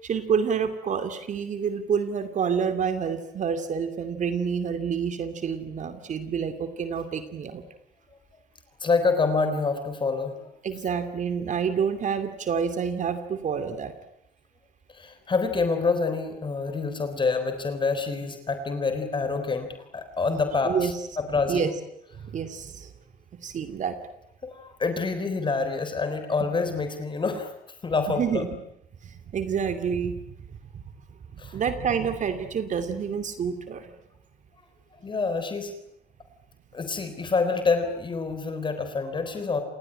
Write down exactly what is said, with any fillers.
She'll pull her up, co- she will pull her collar by her, herself and bring me her leash, and she'll now she'll be like, okay, now take me out. It's like a command you have to follow. Exactly, and I don't have a choice. I have to follow that. Have you came across any uh, reels of Jaya Bachchan where she is acting very arrogant uh, on the paps, Yes, paparazzi? yes, yes. I've seen that. It really hilarious and it always makes me, you know, laugh out loud. Exactly. That kind of attitude doesn't even suit her. Yeah, she's. See, if I will tell you, will get offended. She's all.